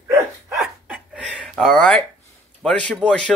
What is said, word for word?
All right? But it's your boy,